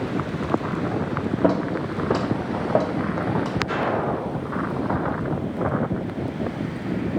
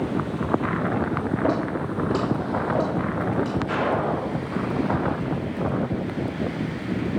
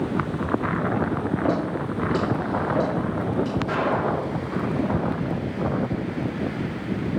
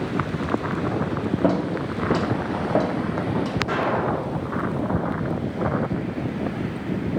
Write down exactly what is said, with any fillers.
(no speech)